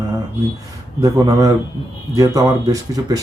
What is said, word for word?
দেখুন, আমার যেহেতু আমার বেশ কিছু পেশা